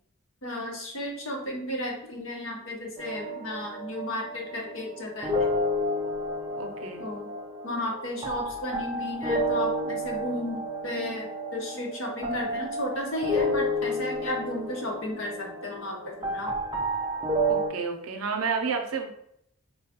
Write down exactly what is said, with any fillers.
Street shopping भी रहती है यहाँ पे, जैसे न्यू मार्केट करके एक जगह है, ओके। तो वहाँ पे शॉप्स बनी हुई है, तो आप ऐसे घूम पे जो स्ट्रीट शॉपिंग करते हैं ना, छोटा सा ही है बट ऐसा है कि आप घूम के शॉपिंग कर सकते हो वहाँ पे पूरा। ओके ओके, हाँ मैं अभी आपसे